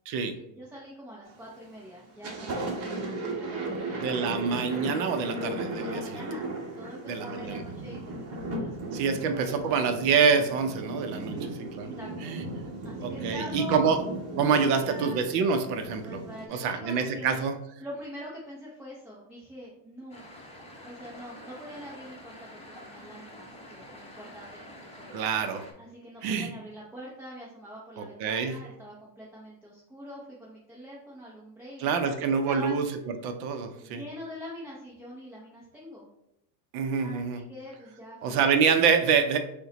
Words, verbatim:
Sí. Yo salí como a las cuatro y media, ya ¿De la mañana o de la tarde del día siguiente? Mañana, todo De empezó la a mañana. medianoche y terminó como a las Sí, es que cinco. empezó como a las diez, once, ¿no? De la noche, sí, claro. Exacto. Así que Okey, ¿y salgo cómo cómo ayudaste a tus vecinos, por ejemplo? para O sea, en ese ayudarlos, caso lo primero que pensé fue eso, dije: "No", o sea, no, no podían abrir mi puerta porque tenía alarma de que mi puerta abre y no se puede, Claro. así que no podían abrir la puerta, me asomaba por la ventana, Okey. estaba completamente oscuro, fui por mi teléfono, alumbré y vi Claro, es que que no hubo estaban luz, se cortó todo, sí. lleno de láminas y yo ni láminas tengo. Ujú, Así ujú. que, pues, ya O sea, como venían de de de